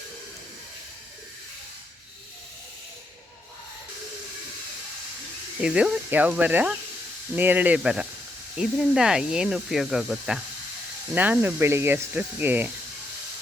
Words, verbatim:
ಇದು ಯಾವ ಬರ? ನೇರಳೆ ಬರ. ಇದರಿಂದ ಏನು ಉಪಯೋಗ ಗೊತ್ತಾ? ನಾನು ಬೆಳಿಗ್ಗೆ ಅಷ್ಟೊತ್ತಿಗೆ